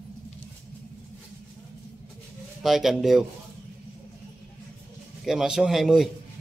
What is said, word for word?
tay cạnh đều. Cái mã số hai mươi.